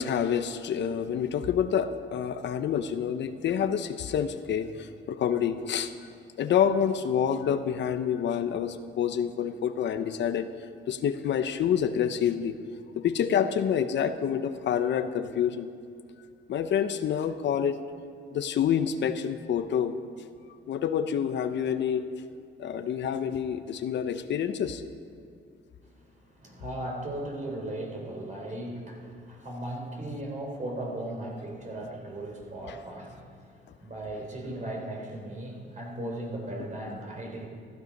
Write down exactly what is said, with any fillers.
harvest. Uh, when we talk about the uh, animals, you know, like they have the sixth sense. Okay, for comedy. A dog once walked up behind me while I was posing for a photo and decided to sniff my shoes aggressively. The picture captured my exact moment of horror and confusion. My friends now call it the shoe inspection photo. What about you? Have you any? Uh, do you have any similar experiences? Ah, totally relatable. Like a monkey, you know, photobomb my picture at a tourist spot once by sitting right next to me and posing the belt and hiding.